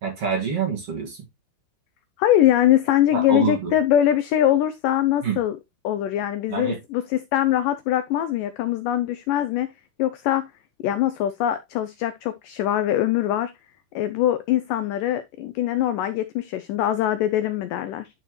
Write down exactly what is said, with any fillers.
Yani tercihen mi soruyorsun? Hayır, yani sence Ha, olurdu. gelecekte böyle bir şey olursa Hı. nasıl olur? Yani bizi Yani bu sistem rahat bırakmaz mı? Yakamızdan düşmez mi? Yoksa ya nasıl olsa çalışacak çok kişi var ve ömür var. E, bu insanları yine normal yetmiş yaşında azat edelim mi derler?